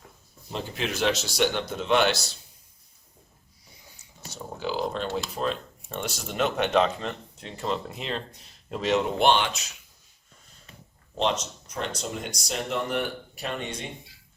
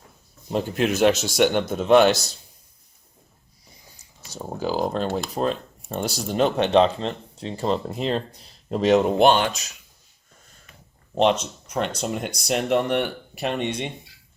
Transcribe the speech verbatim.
My computer's actually setting up the device. So we'll go over and wait for it. Now this is the Notepad document. So you can come up in here. You'll be able to watch, watch it print. So I'm going to hit send on the Count Easy.